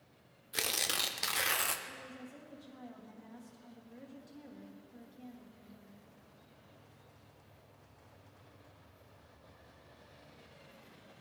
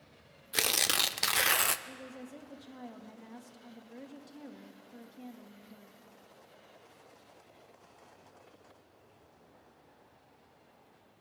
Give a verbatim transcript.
It was as if the child had asked on the verge of terror for a candle from her.